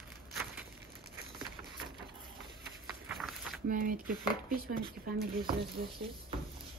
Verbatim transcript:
Mehmet Kefik, which one is the family is this?